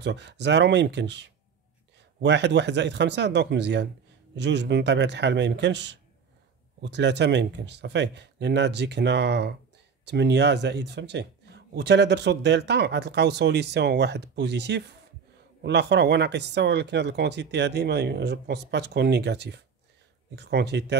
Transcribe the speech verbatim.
زيرو ما يمكنش، واحد واحد زائد خمسة دونك مزيان، جوج بطبيعة الحال ما يمكنش، وثلاثة ما يمكنش صافي، لأنها تجيك هنا ثمانية زائد فهمتي. وتلا درتو الدلتا غتلقاو سوليسيون واحد بوزيتيف والاخر هو ناقص ستة، ولكن هاد الكونتيتي هادي ما جو بونس با تكون نيجاتيف، ديك الكونتيتي